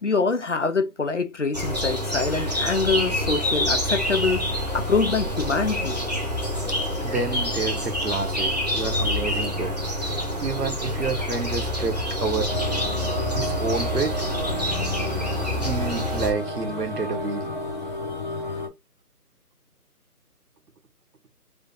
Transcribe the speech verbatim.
We all have that polite trace inside silent anger, social, acceptable, approved by humanity. Then there's a classic, you are amazing kid. Even if your friend just tripped over his own bridge, he like he invented a wheel.